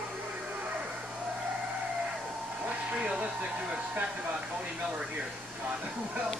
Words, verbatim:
What's realistic to expect about Bodie Miller here? Uh, well,